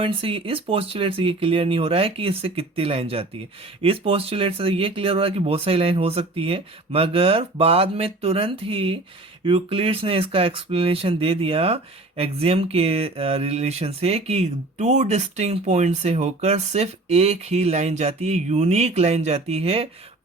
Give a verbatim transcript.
Point से इस postulate से ये क्लियर नहीं हो रहा है कि इससे कितनी लाइन जाती है। इस पोस्टुलेट से ये क्लियर हो रहा है कि बहुत सारी लाइन हो सकती है, मगर बाद में तुरंत ही यूक्लिड्स ने इसका एक्सप्लेनेशन दे दिया एक्सियम के रिलेशन से कि टू डिस्टिंक्ट पॉइंट से होकर सिर्फ एक ही लाइन जाती है, यूनिक लाइन जाती है